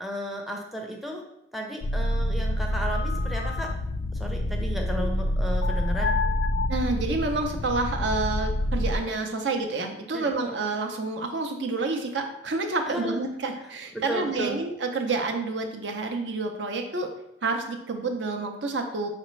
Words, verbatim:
Eee, after itu tadi, eee, yang Kakak alami seperti apa, Kak? Sorry tadi nggak terlalu nge eee, kedengeran. Nah, jadi memang setelah, eee, kerjaannya selesai gitu ya, itu Mhm. memang, eee, langsung aku langsung tidur lagi sih, Kak, karena capek banget kan. Karena Betul betul. bayangin, eee, kerjaan dua, tiga hari di dua proyek tuh harus dikebut dalam waktu satu